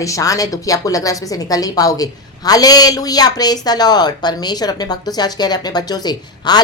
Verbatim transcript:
परेशान है, दुखी आपको लग रहा है इसमें से निकल नहीं पाओगे। Hallelujah, praise the Lord. परमेश्वर अपने भक्तों से आज कह रहे हैं, अपने बच्चों से